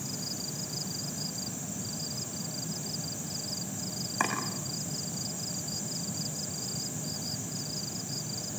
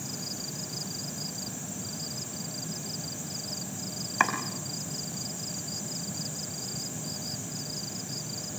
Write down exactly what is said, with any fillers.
(no speech)